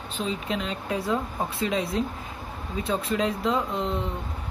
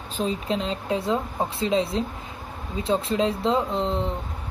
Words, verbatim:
so it can act as a oxidizing, which oxidize the uh,